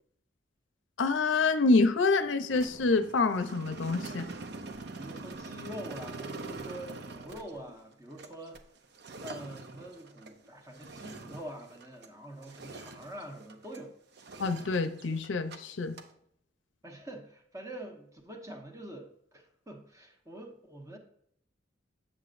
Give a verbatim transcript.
啊，你喝的那些是放了什么东西？比如说鸡肉啊，比如说牛肉啊，比如说呃什么，反正鸡骨头啊，反正然后什么肥肠啊什么都有。啊，对，的确是。反正反正怎么讲呢，就是我们我们